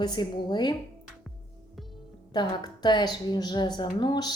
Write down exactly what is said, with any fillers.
Ось і були. Так, теж він вже заношений.